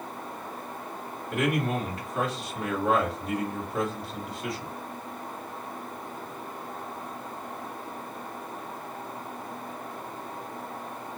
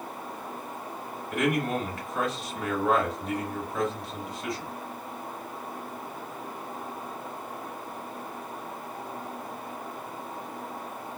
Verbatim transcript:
At any moment, a crisis may arise needing your presence and decision.